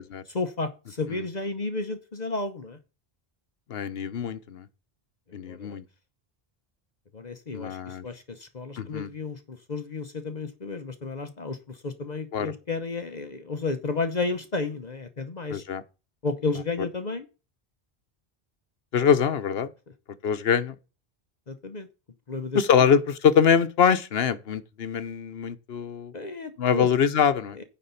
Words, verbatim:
é. Só o facto de saber Uhum. já inibe a gente de fazer algo, não é? Bem, inibe muito, não é? Inibe Agora, muito. agora é assim, eu acho que isso, eu Mas. acho que as escolas também Uhum. deviam, os professores deviam ser também os primeiros, mas também lá está, os professores também, o que eles Claro, querem é, é- ou seja, trabalho já eles têm, não é? Até demais. pois já, Com o que eles ganham concordo. também, Tens razão, é verdade. Porque eles ganham. exatamente. O problema O destes salário do professor também é muito baixo, não é? É muito, dimin- muito. é, Não é valorizado, não é?